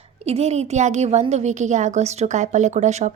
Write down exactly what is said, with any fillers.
ಇದೇ ರೀತಿಯಾಗಿ ಒಂದು ವೀಕಿಗೆ ಆಗೋಷ್ಟು ಕಾಯಿಪಲ್ಯ ಕೂಡ ಶಾಪ್